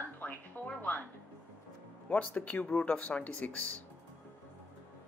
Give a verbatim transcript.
one point four one. What's the cube root of seventy-six?